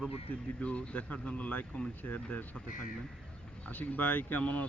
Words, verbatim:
পরবর্তী ভিডিও দেখার জন্য লাইক কমেন্ট শেয়ার দেওয়ার সাথে থাকবেন। আশিক ভাই কেমন